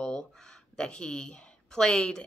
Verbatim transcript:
role that he played